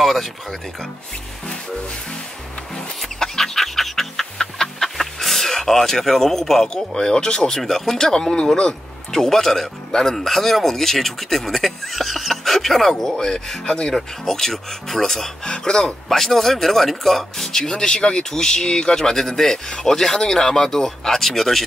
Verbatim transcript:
봐봐, 다시 가게 되니까. 아, 제가 배가 너무 고파갖고 네, 어쩔 수가 없습니다. 혼자 밥 먹는 거는 좀 오바잖아요. 나는 한웅이랑 먹는 게 제일 좋기 때문에 편하고 네, 한웅이를 억지로 불러서 그러다 맛있는 거 사면 되는 거 아닙니까? 지금 현재 시각이 두 시가 좀 안 됐는데 어제 한웅이는 아마도 아침 여덟 시에